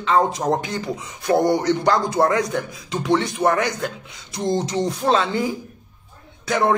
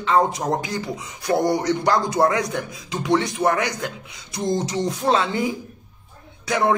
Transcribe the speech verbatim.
out to our people, for Ebubagu to arrest them, to police to arrest them, to, to Fulani terrorists.